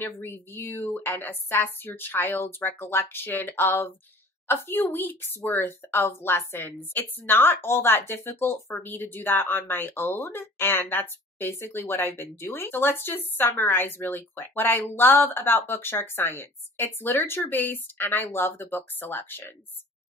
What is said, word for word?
review and assess your child's recollection of a few weeks worth of lessons. It's not all that difficult for me to do that on my own, and that's basically what I've been doing. So let's just summarize really quick. What I love about Bookshark Science, it's literature based and I love the book selections.